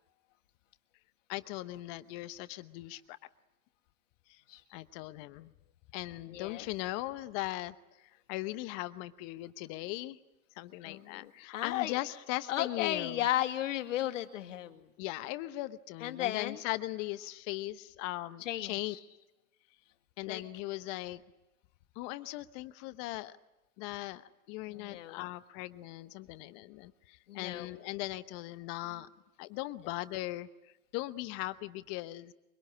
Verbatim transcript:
I told him that you're such a douchebag. I told him. And don't you Yes. know that I really have my period today? Something like that. Mm. I'm Hi. just testing Okay, you. yeah, you revealed it to him. Yeah, I revealed it to And him. And then then suddenly his face um changed. change. And then he Like, was like, "Oh, I'm so thankful that that you're not no, uh pregnant," something like that. And then and, no. and then I told him, "Nah, I- don't bother. Don't be happy because